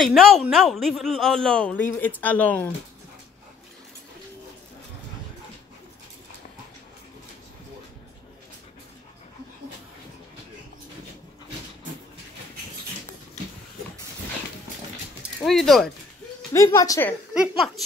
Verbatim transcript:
No, no, leave it alone. Leave it alone. What are you doing? Leave my chair. Leave my chair.